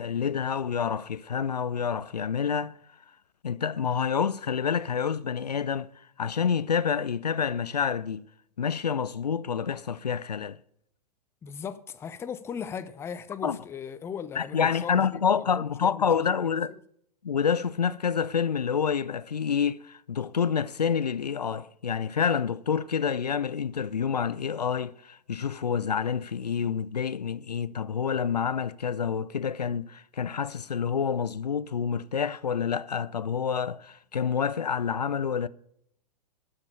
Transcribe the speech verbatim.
يقلدها ويعرف يفهمها ويعرف يعملها. انت ما هو هيعوز، خلي بالك، هيعوز بني ادم عشان يتابع يتابع المشاعر دي ماشية مظبوط ولا بيحصل فيها خلل. بالظبط، هيحتاجه في كل حاجه، هيحتاجه في اه آه، هو اللي هيعمل له يعني انا الشعر، متوقع هيعمل له شويه متوقع وده اكسسوارز. وده وده شفناه في كذا فيلم، اللي هو يبقى فيه ايه، دكتور نفساني للاي اي، يعني فعلا دكتور كده يعمل انترفيو مع الاي اي، يشوف هو زعلان في ايه ومتضايق من ايه، طب هو لما عمل كذا هو كده كان كان حاسس اللي هو مظبوط ومرتاح ولا لا، طب هو كان موافق على اللي عمله ولا